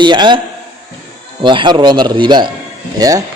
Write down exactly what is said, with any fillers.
wa harrama riba, ya.